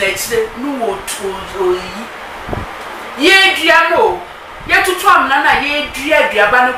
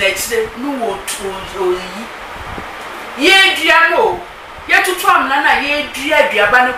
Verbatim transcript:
Let's no what ye dear no. Yet to try Nana, ye dear, dear,